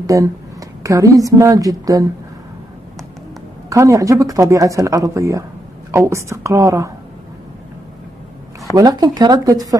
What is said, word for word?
جدا، كاريزما جدا. كان يعجبك طبيعته الأرضية أو استقراره، ولكن كردة فعل